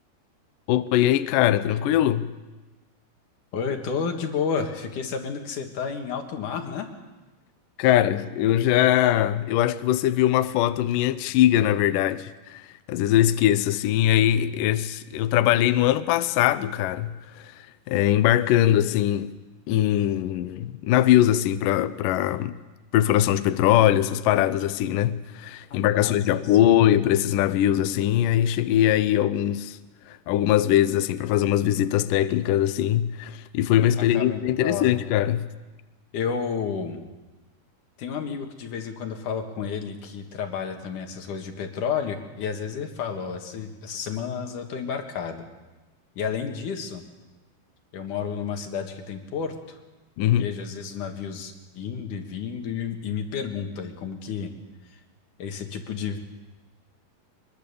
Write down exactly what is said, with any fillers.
Opa, e aí, cara, tranquilo? Oi, tô de boa. Fiquei sabendo que você tá em alto mar, né? Cara, eu já. Eu acho que você viu uma foto minha antiga, na verdade. Às vezes eu esqueço, assim. Aí esse- eu trabalhei no ano passado, cara, é, embarcando, assim, em navios, assim, pra, pra perfuração de petróleo, essas paradas, assim, né? Embarcações Rapaz, de que apoio para esses navios, assim. Aí cheguei aí alguns, algumas vezes, assim, pra fazer umas visitas técnicas, assim. E foi uma ah, experiência caramba, da interessante, hora. cara. Eu tenho um amigo que de vez em quando eu falo com ele que trabalha também essas coisas de petróleo e às vezes ele fala, ó, essa, essa semana eu tô embarcado. E além disso, eu moro numa cidade que tem porto e Uhum. vejo às vezes navios indo e vindo e, e me pergunto aí como que é esse tipo de